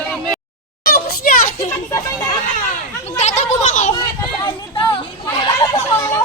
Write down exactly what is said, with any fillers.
Tapos niya! Magtatabog ako!